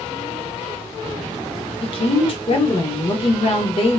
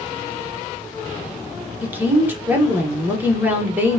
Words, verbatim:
He came trembling, looking round vainly.